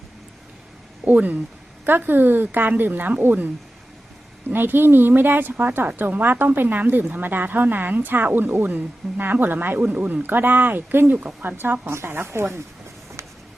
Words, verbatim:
อุ่นก็คือการดื่มน้ำอุ่นในที่นี้ไม่ได้เฉพาะเจาะจงว่าต้องเป็นน้ำดื่มธรรมดาเท่านั้นชาอุ่นๆน้ำผลไม้อุ่นๆก็ได้ขึ้นอยู่กับความชอบของแต่ละคน